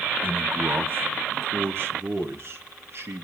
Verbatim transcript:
in a gruff, coarse voice, she